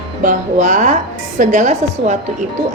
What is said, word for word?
bahwa segala sesuatu itu